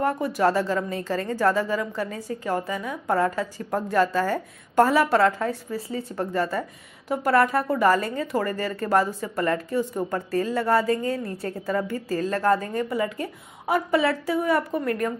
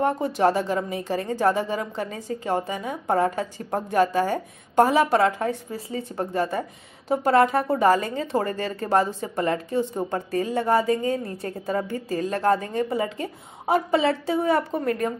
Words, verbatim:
तवा को ज़्यादा गर्म नहीं करेंगे। ज़्यादा गर्म करने से क्या होता है ना, पराठा चिपक जाता है, पहला पराठा स्पेशली चिपक जाता है। तो पराठा को डालेंगे, थोड़ी देर के बाद उसे पलट के उसके ऊपर तेल लगा देंगे, नीचे की तरफ भी तेल लगा देंगे पलट के, और पलटते हुए आपको मीडियम